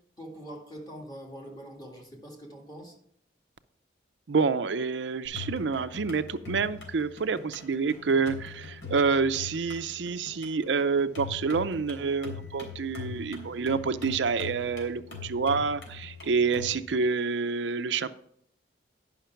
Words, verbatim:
pour pouvoir prétendre à avoir le ballon d'or. Je ne sais pas ce que tu en penses. Bon, euh, je suis le même avis, mais tout de même qu'il faudrait considérer que euh, si, si, si euh, Barcelone euh, remporte, euh, bon, il remporte déjà euh, le Coupe du Roi et ainsi que le championnat